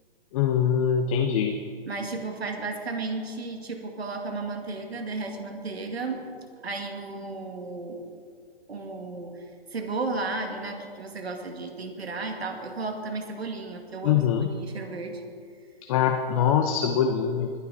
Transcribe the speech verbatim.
Hum, entendi. Mas, tipo, faz basicamente, tipo, coloca uma manteiga, derrete a manteiga, aí o, o cebola, alho, né, que, que você gosta de temperar e tal. Eu coloco também cebolinha, porque eu amo Uhum. cebolinha e cheiro verde. Ah, nossa, cebolinha.